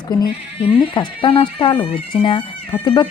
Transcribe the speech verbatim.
ఎన్ని కష్ట నష్టాలు వచ్చినా ప్రతిభ